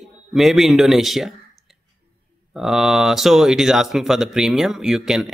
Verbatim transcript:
maybe Indonesia. Uh, so it is asking for the premium. You can